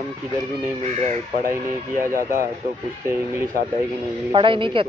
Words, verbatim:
हम किधर भी नहीं मिल रहा है, पढ़ाई नहीं किया जाता तो पूछते इंग्लिश आता है कि नहीं, इंग्लिश पढ़ाई नहीं किया